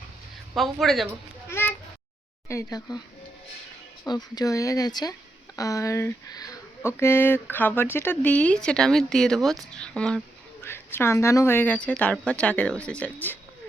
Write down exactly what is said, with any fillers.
বাবু পড়ে যাব। এই দেখো ওর পুজো হয়ে গেছে, আর ওকে খাবার যেটা দিই সেটা আমি দিয়ে দেবো। আমার স্নান ধানও হয়ে গেছে, তারপর চা খেতে বসে যাচ্ছে।